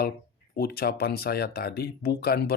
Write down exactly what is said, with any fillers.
ucapan saya tadi bukan